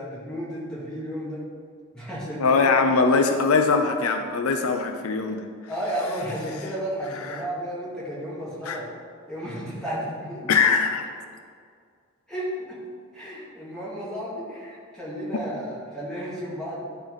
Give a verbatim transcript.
بتموت انت في اليوم ده. اه يا عم، الله يس... الله يسامحك يا عم، الله يسامحك في اليوم ده. اه يا عم انا عشان كده بضحك بصراحه، فاهم انت؟ كان يوم مسخره، يوم ما انت تعبان. المهم يا صاحبي، خلينا خلينا نشوف بعض